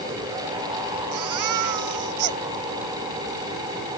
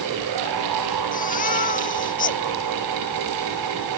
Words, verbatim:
(no speech)